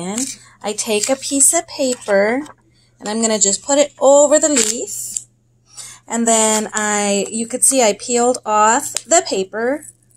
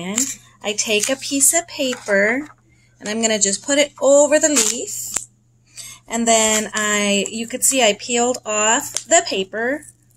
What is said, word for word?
And I take a piece of paper and I'm going to just put it over the leaf. And then I, you could see I peeled off the paper